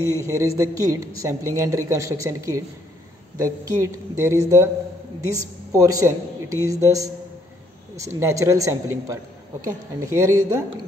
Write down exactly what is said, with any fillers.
here is the kit, sampling and reconstruction kit. The kit, there is the this portion, it is the natural sampling part, okay, and here is the